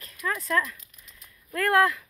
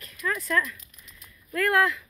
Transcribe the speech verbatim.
That's it. Layla.